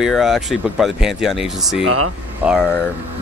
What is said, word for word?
We are actually booked by the Pantheon Agency. Uh-huh. Our